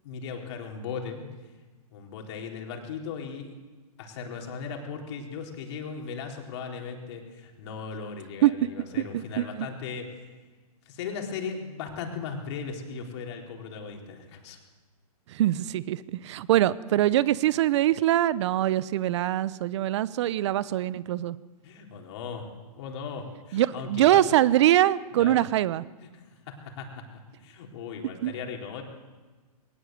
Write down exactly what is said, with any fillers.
me iría a buscar un bote, un bote ahí en el barquito y hacerlo de esa manera, porque yo es que llego y me lanzo, probablemente no logre llegar. Iba a ser un final bastante... Sería una serie bastante más breve si yo fuera el coprotagonista en el caso. Sí. Bueno, pero yo que sí soy de isla, no, yo sí me lanzo, yo me lanzo y la paso bien incluso. O no, o no. Yo, Aunque... yo saldría con una jaiba. Uy, igual estaría rico, ¿no?